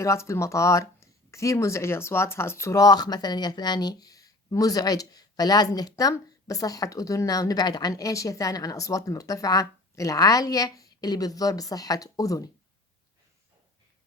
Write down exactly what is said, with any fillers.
في المطار كثير مزعجة أصواتها، الصراخ مثلا يا ثاني مزعج، فلازم نهتم بصحة أذننا ونبعد عن إيش يا ثاني؟ عن الأصوات المرتفعة العالية اللي بتضر بصحة أذني.